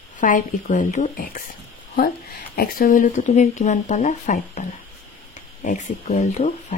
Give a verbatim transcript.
five equal to x hall x ৰ value তো তুমি কিমান পালা five পালা x equal to five